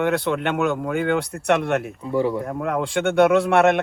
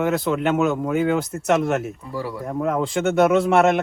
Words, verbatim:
वगैरे सोडल्यामुळे मुळी व्यवस्थित चालू झाली. बरोबर. त्यामुळे औषधं दररोज मारायला